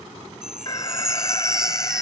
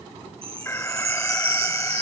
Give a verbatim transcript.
(no speech)